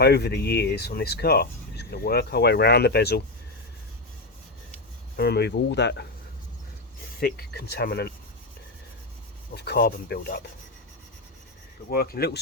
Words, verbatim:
over the years on this car. We're just going to work our way around the bezel and remove all that thick contaminant of carbon buildup. We're working little